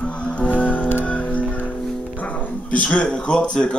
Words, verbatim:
Puisque, cohorte, c'est quand